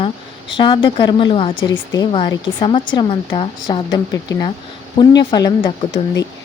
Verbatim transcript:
శ్రాద్ధ కర్మలు ఆచరిస్తే వారికి సంవత్సరం అంతా శ్రాద్ధం పెట్టిన పుణ్యఫలం దక్కుతుంది.